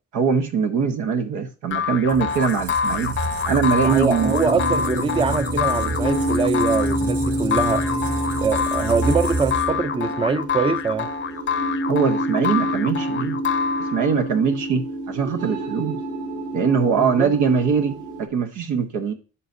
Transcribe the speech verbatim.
هو مش من نجوم الزمالك بس، طب ما كان بيعمل كده مع الاسماعيلي. انا لما الاقي هو نجم هو اصلا اوريدي عمل كده مع الاسماعيلي، سولية والناس دي كلها. آه، هو دي برضو كانت فترة الاسماعيلي كويسة يعني. هو الاسماعيلي ما كملش ليه؟ الاسماعيلي ما كملش عشان خاطر الفلوس، لان هو اه نادي جماهيري لكن ما فيش امكانيات.